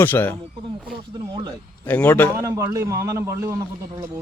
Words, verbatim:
വർഷമായോ? മുപ്പത് മുപ്പത് വർഷത്തിന് മുകളിലായി. എങ്ങോട്ട്? മാന്നാനം പള്ളി മാന്നാനം പള്ളി വന്നപ്പോൾ തൊട്ടുള്ള